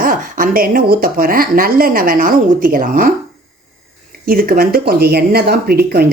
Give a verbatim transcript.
அந்த எண்ணெய் ஊற்ற போகிறேன். நல்லெண்ணெய் வேணாலும் ஊற்றிக்கலாம். இதுக்கு வந்து கொஞ்சம் எண்ணெய் தான் பிடிக்கும்.